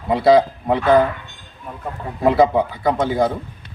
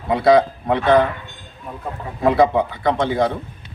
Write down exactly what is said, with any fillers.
మల్కా మల్కా మల్కప్ప మల్కప్ప అక్కంపల్లి గారు